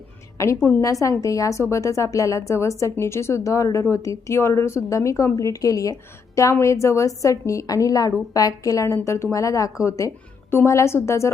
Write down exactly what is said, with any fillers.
आणि पुन्हा सांगते, यासोबतच आपल्याला जवस चटणीची सुद्धा ऑर्डर होती, ती ऑर्डरसुद्धा मी कंप्लीट केली आहे। त्यामुळे जवस चटणी आणि लाडू पॅक केल्यानंतर तुम्हाला दाखवते। तुम्हाला सुद्धा जर